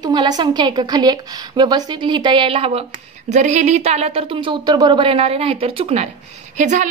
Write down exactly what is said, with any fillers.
तुम्हाला संख्या एका खाली एक व्यवस्थित लिहिता यायला हवं. जर हे लिहिता आलं तर तुमचं उत्तर बरोबर येणार आहे, नाही तर चुकणार आहे. हे झालं.